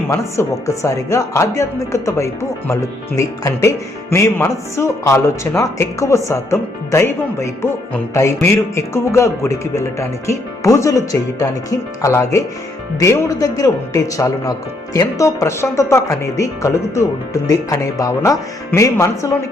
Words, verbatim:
మనస్సు ఒక్కసారిగా ఆధ్యాత్మికత వైపు మళ్ళుతుంది. అంటే మీ మనస్సు ఆలోచన ఎక్కువ శాతం దైవం వైపు ఉంటాయి. మీరు ఎక్కువగా గుడికి వెళ్ళటానికి, పూజలు చేయటానికి, అలాగే దేవుడి దగ్గర ఉంటే చాలు, నాకు ఎంతో ప్రశాంతత అనేది కలుగుతూ ఉంటుంది అనే భావన మీ మనసులోని